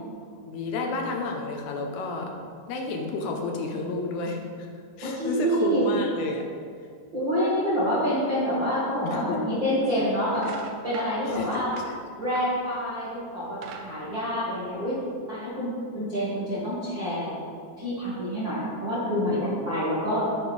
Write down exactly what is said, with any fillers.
มีได้บ้านทั้งหลังเลยค่ะแล้วก็ได้เห็นภูเขาฟูจิทั้งลูกด้วยรู้สึกคุ้มมากเลยอะอุ้ยนี่มันแบบว่าเป็นเป็นแบบว่าเขาบอกว่าเหมือนฮิดเด้นเจมเนาะแบบเป็นอะไรที่แบบว่าแรร์ไฟเป็นของแบบหายากอะไรเงี้ยอุ้ยตอนนั้นคุณคุณเจนคุณเจนต้องแชร์ที่พักนี้ให้หน่อยเพราะว่าคือหน่อยอยากไปแล้วก็